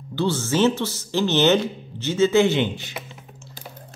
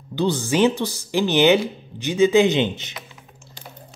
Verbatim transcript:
duzentos mililitros de detergente.